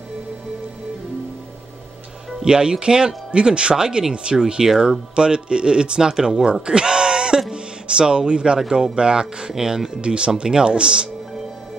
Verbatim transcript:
Yeah, you can't, you can try getting through here, but it, it, it's not going to work. So we've got to go back and do something else.